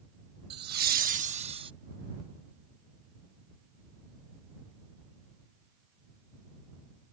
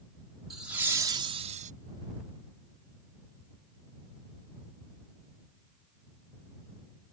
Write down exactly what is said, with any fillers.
(no speech)